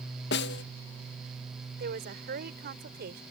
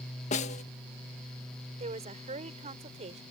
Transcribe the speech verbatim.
There was a hurried consultation.